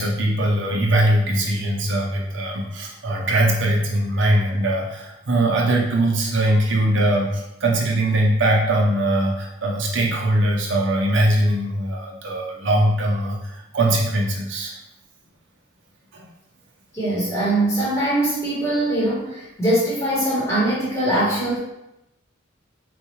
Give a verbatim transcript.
uh, people uh, evaluate decisions uh, with um, uh, transparency in mind. And uh, uh, other tools uh, include uh, considering the impact on uh, uh, stakeholders or uh, imagining uh, the long-term consequences. Yes, and sometimes people, you know, justify some unethical action